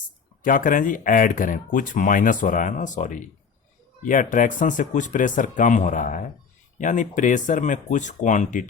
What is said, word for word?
क्या करें जी, ऐड करें। कुछ माइनस हो रहा है ना, सॉरी, ये अट्रैक्शन से कुछ प्रेशर कम हो रहा है, यानी प्रेशर में कुछ क्वांटिटी